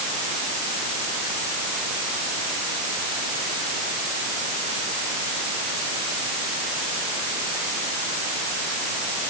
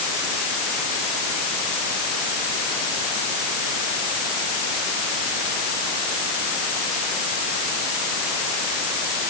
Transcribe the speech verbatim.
(no speech)